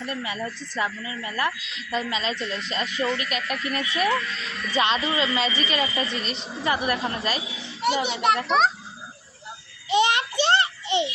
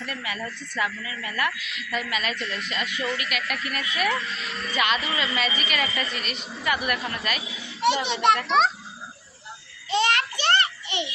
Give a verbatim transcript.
এখানে মেলা হচ্ছে, শ্রাবণের মেলা, তাই মেলায় চলে এসেছে। আর সৌরিক একটা কিনেছে জাদুর ম্যাজিকের একটা জিনিস, জাদু দেখানো যায়। দেখো